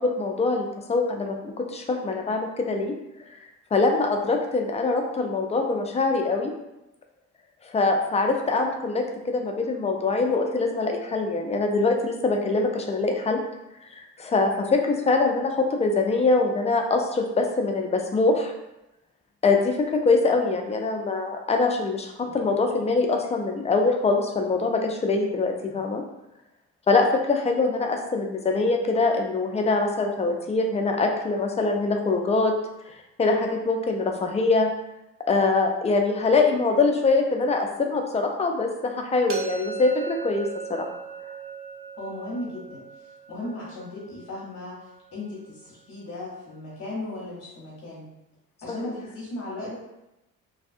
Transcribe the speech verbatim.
رابط موضوع التسوق أنا ما ما كنتش فاهمة أنا باعمل كده ليه، فلمّا أدركت إن أنا رابطة الموضوع بمشاعري أوي، ف فعرفت أعمل connect كده ما بين الموضوعين وقُلت لازم ألاقي حل، يعني أنا دلوقتي لسه باكلمك عشان ألاقي حل، ف ففكرة فعلًا إن أنا أحط ميزانية وإن أنا أصرف بس من المسموح، آآ دي فكرة كويسة أوي، يعني أنا ما أنا عشان مش حاطة الموضوع في دماغي أصلًا من الأول خالص، فالموضوع ما جاش في بالي دلوقتي فاهمة؟ فلأ فكرة حلوة إن أنا أقسّم الميزانية كده إنه هنا مثلًا فواتير، هنا أكل مثلًا، هنا خروجات، هنا حاجات ممكن رفاهية، آآ يعني هالاقي معضلة شوية في إن أنا أقسّمها بصراحة، بس هاحاول يعني، بس هي فكرة كويسة الصراحة. هو مهم جدًا، مهم عشان تبقي فاهمة أنتِ بتصرفيه ده في مكانه والّا مش في مكانه، عشان ما صحيح. تحسيش مع الوقت